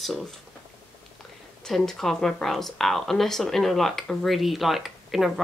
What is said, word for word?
sort of tend to carve my brows out unless I'm in a like a really like in a